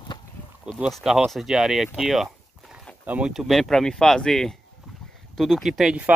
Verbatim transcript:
com duas carroças de areia aqui, ó. Tá muito bem para mim fazer tudo o que tem de fazer.